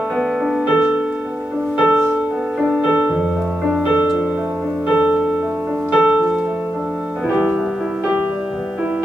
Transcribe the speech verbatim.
(no speech)